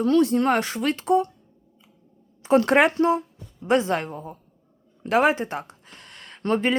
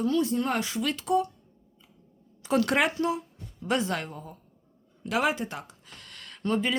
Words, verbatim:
Тому знімаю швидко, конкретно, без зайвого. Давайте так. Мобілізація.